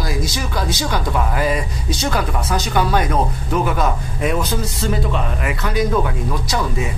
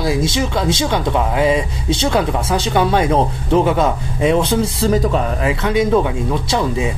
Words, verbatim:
にしゅうかん、にしゅうかんとか、えー、いっしゅうかんとかさんしゅうかんまえの動画が、えー、おすすめとか、えー、関連動画に載っちゃうんで、